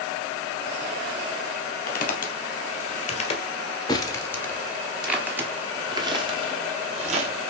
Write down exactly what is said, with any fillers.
(no speech)